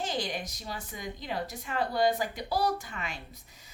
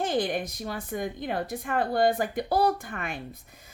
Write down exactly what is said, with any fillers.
and she wants to, you know, just how it was like the old times.